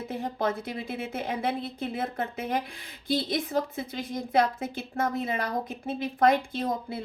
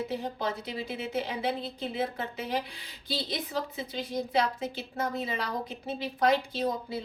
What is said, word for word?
देते हैं, पॉजिटिविटी देते हैं एंड देन ये क्लियर करते हैं कि इस वक्त सिचुएशन से आपसे कितना भी लड़ा हो, कितनी भी फाइट की हो अपने